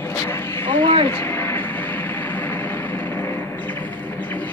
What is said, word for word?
Forward.